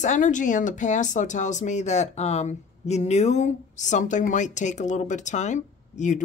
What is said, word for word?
This energy in the past, though, tells me that um, you knew something might take a little bit of time. You